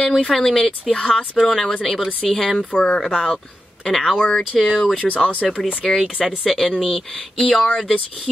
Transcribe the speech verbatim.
And we finally made it to the hospital, and I wasn't able to see him for about an hour or two, which was also pretty scary because I had to sit in the E R of this huge